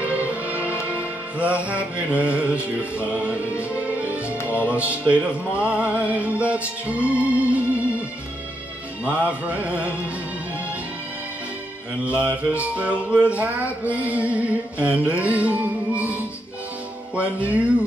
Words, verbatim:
The happiness you find is all a state of mind. That's true, my friend. And life is filled with happy endings when you